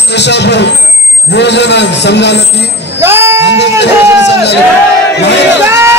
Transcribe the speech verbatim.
నరసాపురం యువజన సంఘాలకి సంఘాలకి